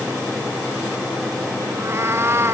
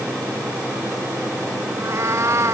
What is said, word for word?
(no speech)